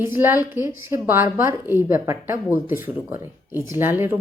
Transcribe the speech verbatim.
ইজলালকে সে বারবার এই ব্যাপারটা বলতে শুরু করে। ইজলালেরও